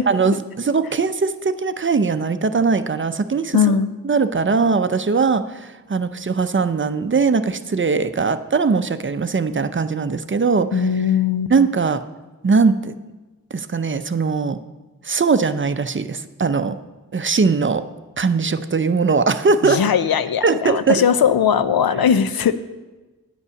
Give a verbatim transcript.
あの、すごく建設的な会議が成り立たないから、先に進むうん。なるから、私は、あの、口を挟んだんで、なんか失礼があったら申し訳ありませんみたいな感じなんですけど、うーなんん。か、なんてですかね、その、そうじゃないらしいです。あの、真の管理職というものは。いやいやいやいや、私はそう思わ、思わないです。